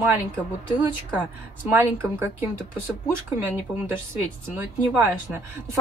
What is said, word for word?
Маленькая бутылочка с маленькими какими-то посыпушками, они, по-моему, даже светятся, но это не важно.